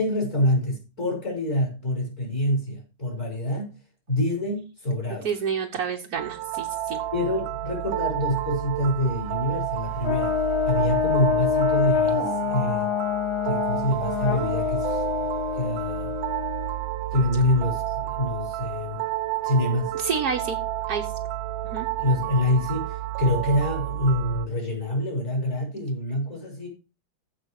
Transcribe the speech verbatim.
restaurantes por calidad, por experiencia, por variedad, Disney sobrado. Disney otra vez gana, sí, sí. Quiero recordar dos cositas de Universal. La primera, había como un vasito de ice, eh, ¿cómo se llama esta bebida que, es, que, uh, que venden en los, en los eh, cinemas? Sí, ice, ice. Uh-huh. Los, el ice, creo que era um, rellenable o era gratis, una cosa así.